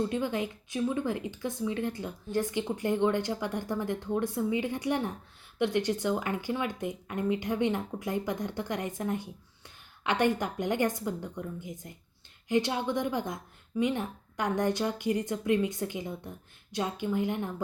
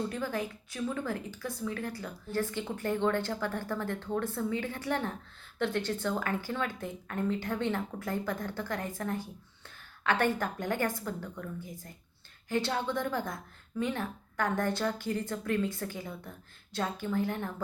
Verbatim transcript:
शेवटी बघा एक चिमूटभर इतकंच मीठ घातलं, म्हणजेच की कुठल्याही गोडाच्या पदार्थामध्ये थोडंसं मीठ घातलं ना तर त्याची चव आणखीन वाढते आणि मिठाविना कुठलाही पदार्थ करायचा नाही. आता इथं आपल्याला गॅस बंद करून घ्यायचा आहे. ह्याच्या अगोदर बघा मी ना तांदळाच्या खिरीचं प्रीमिक्स केलं होतं, ज्या की महिलांना